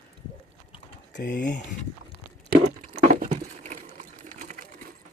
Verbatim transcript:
Okay.